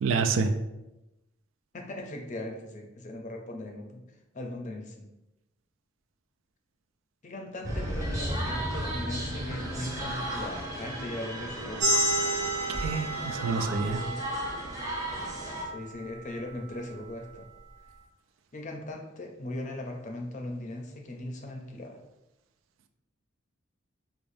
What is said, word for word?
La C. Efectivamente, sí. Ese no corresponde a ningún punto. Al punto Nielsen. ¿Qué cantante protagonizó el típico estadounidense que es Miss Amityville? Ah, este ya lo tendría seguro. ¿Qué? Eso no lo sabía. Sí, sí, esta yo me enteré hace poco de esto. ¿Qué cantante murió en el apartamento londinense que Nilsson alquilaba?